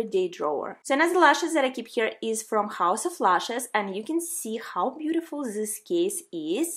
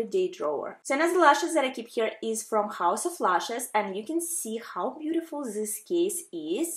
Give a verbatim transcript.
day drawer. So another lashes that I keep here is from House of Lashes, and you can see how beautiful this case is.